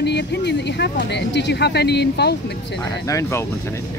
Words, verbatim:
Any opinion that you have on it, and did you have any involvement in it? I had no involvement in it.